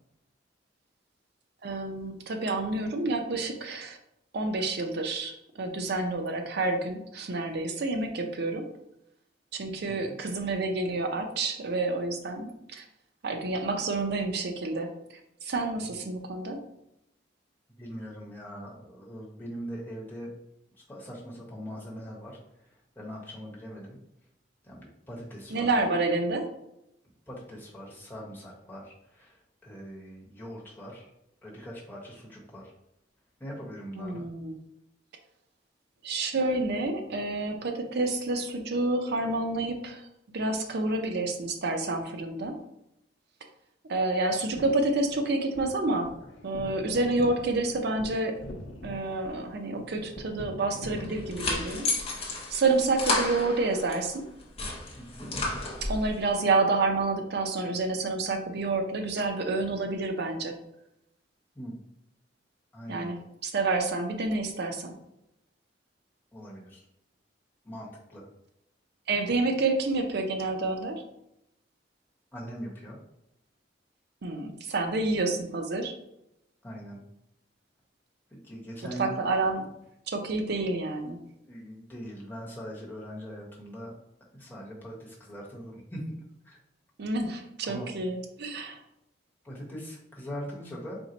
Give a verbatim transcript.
Emm, tabii anlıyorum. Yaklaşık on beş yıldır e, düzenli olarak her gün neredeyse yemek yapıyorum. Çünkü kızım eve geliyor aç ve o yüzden her gün yapmak zorundayım bir şekilde. Sen nasılsın bu konuda? Bilmiyorum ya. Benim de evde sa- saçma sapan malzemeler var. Ve ne yapacağımı bilemedim. Yani bir patates var. Neler var elinde? Patates var, sarımsak var, e, yoğurt var. Ve birkaç parça sucuk var. Ne yapabilirim bunlarla? Hmm. Şöyle, e, patatesle sucuğu harmanlayıp biraz kavurabilirsin istersen fırında. E, yani sucukla patates çok iyi gitmez ama e, üzerine yoğurt gelirse bence e, hani o kötü tadı bastırabilir gibi geliyor. Sarımsakla da yoğurdu ezersin. Onları biraz yağda harmanladıktan sonra üzerine sarımsaklı bir yoğurtla güzel bir öğün olabilir bence. Hmm, aynen, Yani seversen bir dene istersen. olabilir. Mantıklı. Evde yemekleri kim yapıyor genelde Önder? Annem yapıyor. Hmm, sen de yiyorsun hazır. Aynen. Peki geçen Mutfakla gün aran çok iyi değil yani. e, değil. Ben sadece öğrenci hayatımda sadece patates kızartırdım. Ama Çok iyi. patates kızartınca da